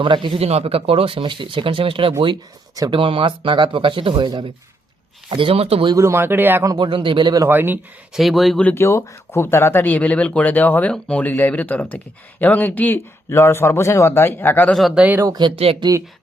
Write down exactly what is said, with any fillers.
তোমরা কিছুদিন অপেক্ষা করো, সেমিস্টার সেকেন্ড সেমিস্টারের বই সেপ্টেম্বর মাস নাগাদ প্রকাশিত হয়ে যাবে। যে সমস্ত বইগুলো মার্কেটে এখন পর্যন্ত অ্যাভেলেবেল হয়নি সেই বইগুলিকেও খুব তাড়াতাড়ি অ্যাভেলেবেল করে দেওয়া হবে মৌলিক লাইব্রেরির তরফ থেকে। এবং একটি সর্বশেষ অধ্যায় একাদশ অধ্যায়েরও ক্ষেত্রে একটি